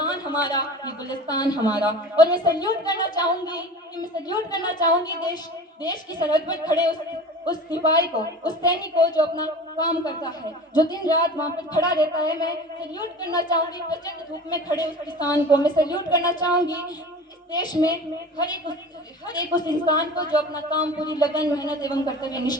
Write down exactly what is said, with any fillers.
हमारा, ये गुलिस्तान हमारा। और मैं सल्यूट करना चाहूंगी कि मैं सल्यूट करना चाहूंगी देश देश की सरहद पर खड़े उस उस सिपाही को, उस सैनिक को जो अपना काम करता है, जो दिन रात वहाँ पर खड़ा रहता है। मैं सल्यूट करना चाहूंगी प्रचंड धूप में खड़े उस किसान को। मैं सल्यूट करना चाहूंगी इस देश में हर एक हर एक उस इंसान को जो अपना काम पूरी लगन, मेहनत एवं कर्तव्य निष्ठा